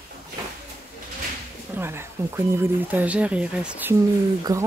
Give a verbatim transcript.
Voilà, donc au niveau des étagères, il reste une grande